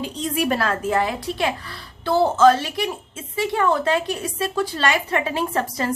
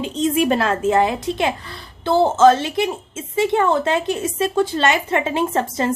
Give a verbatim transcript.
Easy बना दिया है, ठीक है। तो लेकिन इससे क्या होता है कि इससे कुछ लाइफ थ्रेटनिंग सब्सटेंस